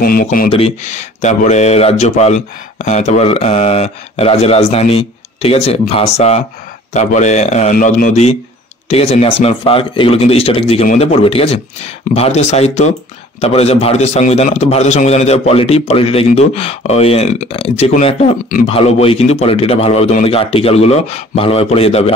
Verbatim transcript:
কোন মুখ্যমন্ত্রী, তারপরে রাজ্যপাল, তারপর রাজ্যের রাজধানী, ঠিক আছে, ভাষা, তারপরে নদ নদী, ঠিক আছে, ন্যাশনাল পার্ক, এগুলো কিন্তু স্ট্র্যাটেজিকের মধ্যে পড়বে, ঠিক আছে। ভারতীয় সাহিত্য, তারপরে যে ভারতীয় সংবিধান, তো ভারতীয় সংবিধানে যে পলিটি, পলিটিটা কিন্তু ওই যে কোনো একটা ভালো বই কিন্তু পলিটিটা ভালোভাবে তোমাদেরকে আর্টিকেলগুলো ভালোভাবে পড়ে যেতে হবে।